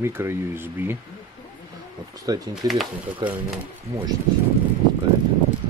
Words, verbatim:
Микро ю эс би. Вот, кстати, интересно, какая у него мощность.